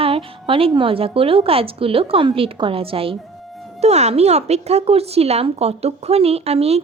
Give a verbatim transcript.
আর অনেক মজা করেও কাজগুলো কমপ্লিট করা যায়। তো আমি অপেক্ষা করছিলাম কতক্ষণে আমি এই